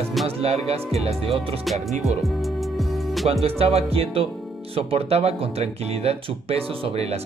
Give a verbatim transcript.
más largas que las de otros carnívoros. Cuando estaba quieto, soportaba con tranquilidad su peso sobre las